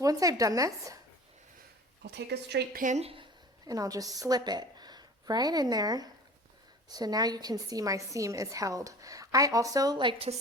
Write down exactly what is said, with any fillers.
Once I've done this, I'll take a straight pin and I'll just slip it right in there. So now you can see my seam is held. I also like to